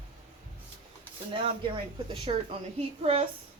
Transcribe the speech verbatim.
So now I'm getting ready to put the shirt on the heat press.